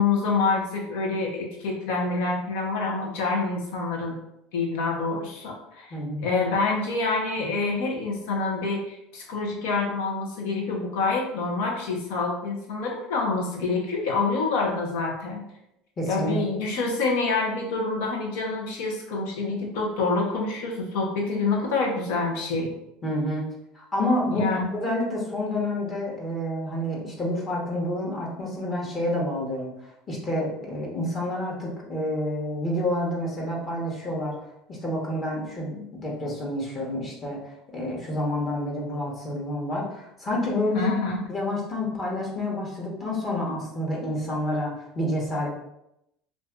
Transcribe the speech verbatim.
Toplumumuzda maalesef öyle etiketlenmeler falan var ama cahil insanların değil daha doğrusu. Hı hı. E, bence yani e, her insanın bir psikolojik yardım alması gerekiyor. Bu gayet normal bir şey. Sağlıklı insanların bile alması gerekiyor ki alıyorlar da zaten. Ya bir Kesinlikle. düşünsene yani bir durumda hani canın bir şeye sıkılmış diye gidip doktorla konuşuyorsun. Sohbet ediyor. Ne kadar güzel bir şey. Hı hı. Ama bu Yani özellikle son dönemde e, hani işte bu farkındalığın artmasını ben şeye de bağlıyorum. İşte e, insanlar artık e, videolarda mesela paylaşıyorlar. İşte bakın ben şu depresyonu yaşıyorum işte e, şu zamandan beri bu rahatsızlığım var. Sanki böyle hı hani hı. yavaştan paylaşmaya başladıktan sonra aslında insanlara bir cesaret